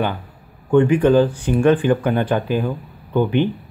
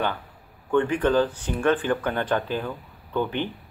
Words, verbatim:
कोई भी colour single fill up करना चाहते हो तो भी